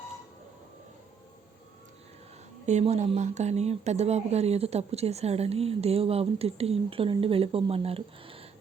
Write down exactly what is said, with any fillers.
ఏమోనమ్మా, కానీ పెద్దబాబు గారు ఏదో తప్పు చేశాడని దేవబాబుని తిట్టి ఇంట్లో నుండి వెళ్ళిపోమన్నారు.